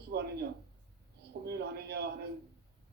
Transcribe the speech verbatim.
수하느냐 소멸하느냐 하는